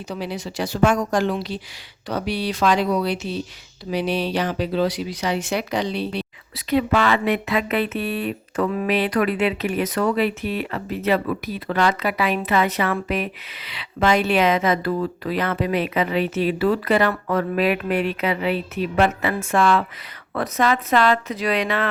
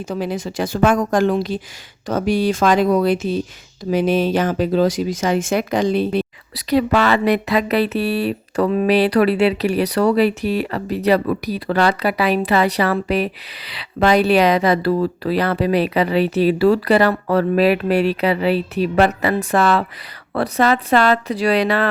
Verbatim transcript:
तो मैंने सोचा सुबह को कर लूँगी। तो अभी फारिग हो गई थी तो मैंने यहाँ पे ग्रोसरी भी सारी सेट कर ली। उसके बाद मैं थक गई थी तो मैं थोड़ी देर के लिए सो गई थी। अभी जब उठी तो रात का टाइम था। शाम पे भाई ले आया था दूध, तो यहाँ पे मैं कर रही थी दूध गर्म और मेड मेरी कर रही थी बर्तन साफ। और साथ साथ जो है ना